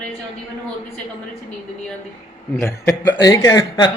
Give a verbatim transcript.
ਚਾਹੁੰਦੀ ਮੈਨੂੰ ਹੋਰ ਕਿਸੇ ਕਮਰੇ 'ਚ ਨੀਂਦ ਨਹੀਂ ਆਉਂਦੀ ਇਹ ਕਿਆ